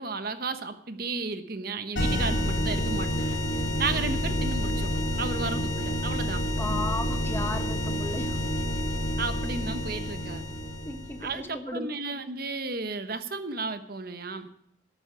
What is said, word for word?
அழகா சாப்பிட்டுட்டே இருக்குங்க. என் வீட்டுக்காரருக்கு மட்டும் தான் இருக்க மாட்டேன். நாங்க ரெண்டு பேரும் தின்னு முடிச்சோம். அவர் வரதுக்குள்ள. அவ்வளோதான். பாவம் யார் பெத்த புள்ளையோ? அப்படின்னு தான் போயிட்டுருக்காரு. சிக்கிட்டு அதுக்கப்புறமேல கஷ்டப்படுது. வந்து ரசம்லாம் வைப்போம் இல்லையா?